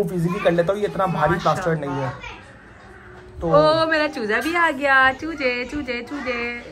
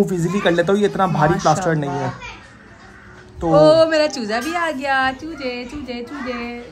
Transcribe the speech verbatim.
Easily कर लेता हूँ, ये इतना भारी प्लास्टर नहीं है। तो ओ मेरा चूजा भी आ गया, चूजे चूजे चूजे